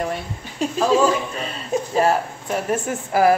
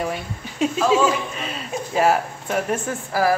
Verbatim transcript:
Doing. Oh, okay. Yeah, so this is uh,